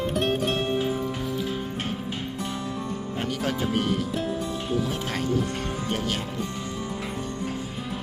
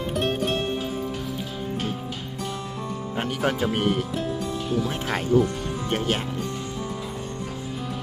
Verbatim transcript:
อันนี้ก็จะมีมุมให้ถ่ายรูปเยอะแยะเลย